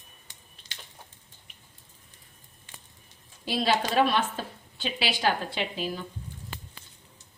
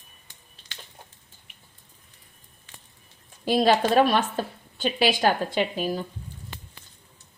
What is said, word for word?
ಹಿಂಗೆ ಹಾಕಿದ್ರೆ ಮಸ್ತ್ ಟೇಸ್ಟ್ ಆಗ್ತದೆ ಚಟ್ನಿ. ಇನ್ನು